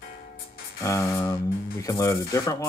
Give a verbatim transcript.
Um, we can load a different one.